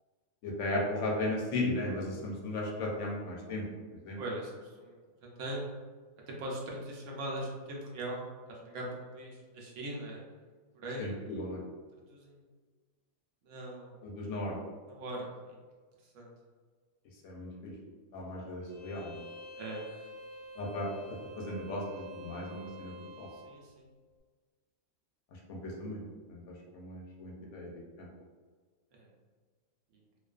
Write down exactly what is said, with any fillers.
E até a passar a ver na SIC, né? Mas a Samsung acho que já tinha há muito mais tempo, por exemplo. Pois, a Samsung já tem. Até podes traduzir chamadas em tempo real. Estás a ligar para um país da China, né? Isso é Coreia. incrível, não é? Traduzem na, Traduz na hora. na hora. Sim, interessante. Isso é muito fixe. Dá uma ajuda surreal, não é? É. Dá para, até para fazer negócios e tudo mais, é uma cena brutal. Sim, sim. Acho que compensa muito. Portanto, acho que é uma excelente ideia, digo já. É. E